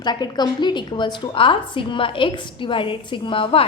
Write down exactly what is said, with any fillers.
bracket complete equals to r sigma x divided sigma y.